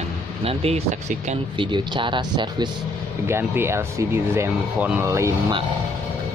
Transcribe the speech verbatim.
Nanti saksikan video cara servis ganti L C D Zenfone lima.